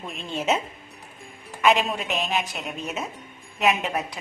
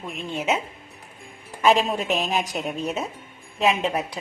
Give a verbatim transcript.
പുഴുങ്ങിയത്, അരമുറി തേങ്ങ ചിരവിയത്, രണ്ട് പച്ച